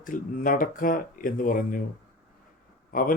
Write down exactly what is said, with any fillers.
നടക്ക എന്ന് പറഞ്ഞു. അവൻ